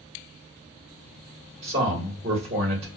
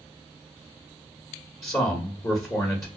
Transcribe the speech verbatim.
Some were for an